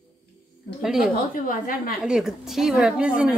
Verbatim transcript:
ali ali个体味儿比人。